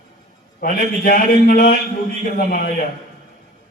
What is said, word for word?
പല വിചാരങ്ങളാൽ രൂപീകൃതമായ